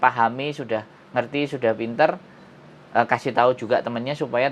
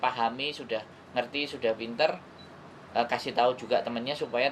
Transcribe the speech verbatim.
pahami, sudah ngerti, sudah pinter, uh, kasih tahu juga temennya supaya